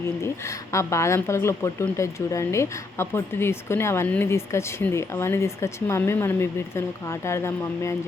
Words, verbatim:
జరిగింది. ఆ బాదం పలుకులో పొట్టు ఉంటుంది చూడండి, ఆ పొట్టు తీసుకొని అవన్నీ తీసుకొచ్చింది. అవన్నీ తీసుకొచ్చి మమ్మీ మనం వీటితో ఒక ఆట ఆడదాం మమ్మీ అని